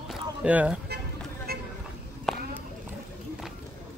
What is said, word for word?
Yeah.